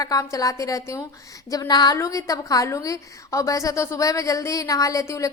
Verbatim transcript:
काम चलाती रहती हूँ। जब नहा लूँगी तब खा लूँगी। और वैसे तो सुबह में जल्दी ही नहा लेती हूँ,